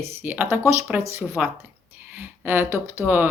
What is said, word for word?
а також працювати. Тобто